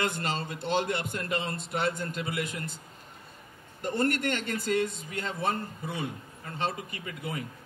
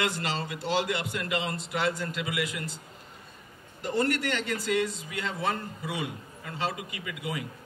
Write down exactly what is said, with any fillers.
Now, with all the ups and downs, trials and tribulations, the only thing I can say is we have one rule on how to keep it going.